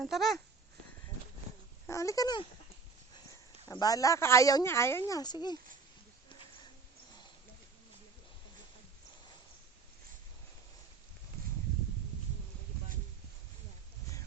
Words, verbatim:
Tara. Halika na. Bahala ka. Ayaw niya, ayaw niya. Sige.